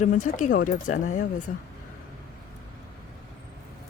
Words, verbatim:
그러면 찾기가 어렵잖아요. 그래서